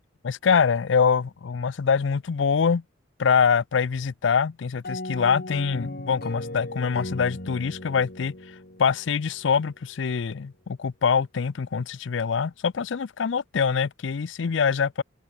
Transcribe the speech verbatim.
Mas, cara, é o- uma cidade muito boa pra, pra ir visitar. Tenho certeza que lá tem, bom, que é uma cidade, como é uma cidade turística, vai ter passeio de sobra pra você ocupar o tempo enquanto você estiver lá. Só pra você não ficar no hotel, né? Porque aí se viajar